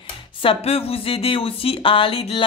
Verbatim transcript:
Ça peut vous aider aussi à aller de l'avant.